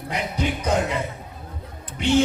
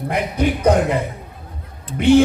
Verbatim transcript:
matric कर गए, B